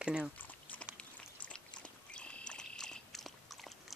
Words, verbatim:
canoe.